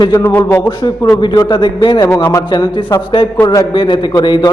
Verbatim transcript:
সেজন্য বলবো অবশ্যই পুরো ভিডিওটা দেখবেন এবং আমার চ্যানেলটি সাবস্ক্রাইব করে রাখবেন, এতে করে এই